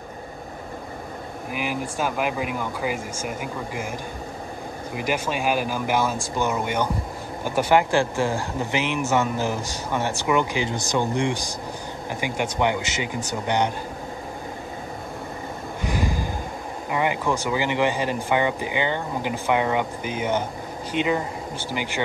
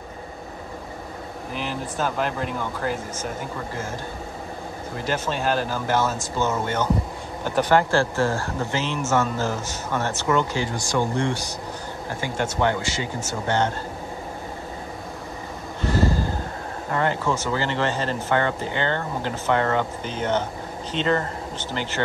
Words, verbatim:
And it's not vibrating all crazy, so I think we're good. So we definitely had an unbalanced blower wheel. But the fact that the, the veins on those on that squirrel cage was so loose, I think that's why it was shaking so bad. Alright, cool. So we're going to go ahead and fire up the air. We're going to fire up the uh, heater just to make sure